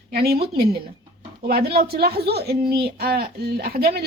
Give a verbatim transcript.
يعني يموت مننا. وبعدين لو تلاحظوا ان الاحجام